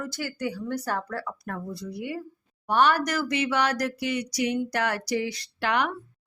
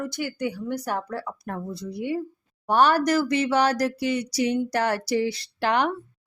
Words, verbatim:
છે તે હંમેશા આપણે અપનાવવું જોઈએ. વાદ વિવાદ કી ચિંતા ચેષ્ટા